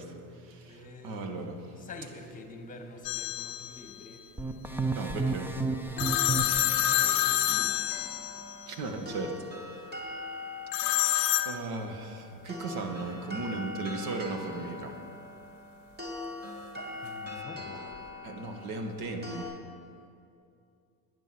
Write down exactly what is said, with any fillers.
Allora. Sai perché d'inverno si leggono più libri? No, perché? Ah, certo. Uh, che cosa hanno in comune un televisore e una formica? Eh no, le antenne.